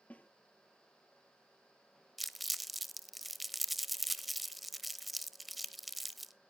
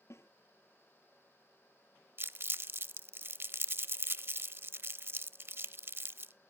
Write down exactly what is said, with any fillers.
(no speech)